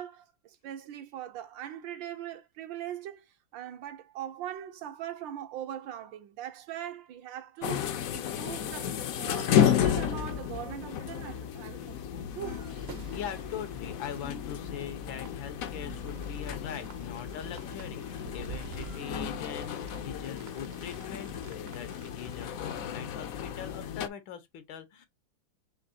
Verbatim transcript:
especially for the unprivileged, um, but often suffer from a overcrowding. That's why we have to improve the, uh, discuss about the government hospital and the private hospital. Yeah, totally. I want to say that healthcare should be a right, not a luxury. Diversity is is a good treatment, whether it is a government hospital or private hospital.